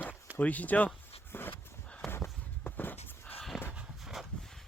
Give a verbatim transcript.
보이시죠?